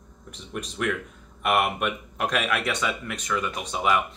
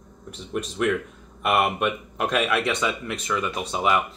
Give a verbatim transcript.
which is which is weird. Um, but okay, I guess that makes sure that they'll sell out.